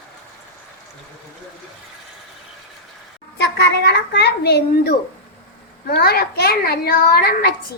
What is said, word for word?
പച്ചക്കറികളൊക്കെ വെന്തു, മോരൊക്കെ നല്ലോണം വച്ചി.